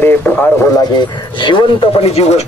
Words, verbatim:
फार हो लागे जिवंतपणीची गोष्ट